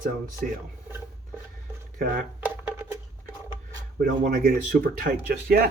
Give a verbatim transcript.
its own seal. Okay. We don't want to get it super tight just yet.